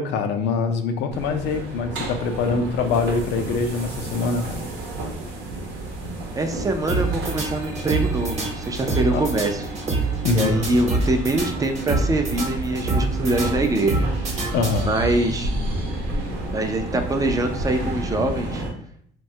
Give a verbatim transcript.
Cara, mas me conta mais aí, como é que você está preparando o trabalho aí para a igreja nessa semana? Essa semana eu vou começar um emprego novo, sexta-feira eu começo. E aí eu vou ter menos tempo para servir nas minhas responsabilidades na igreja. Uhum. Mas, mas a gente está planejando sair com os jovens